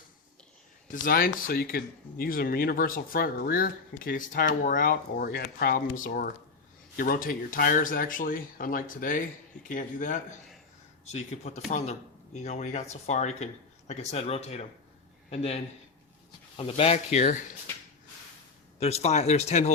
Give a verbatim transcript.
Designed so you could use them universal front or rear in case tire wore out or you had problems, or you rotate your tires. Actually, unlike today, you can't do that. So you can put the front of the, you know, when you got so far, you can, like I said, rotate them. And then on the back here, there's five, there's ten holes.